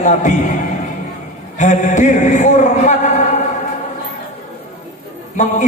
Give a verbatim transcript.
Nabi hadir hormat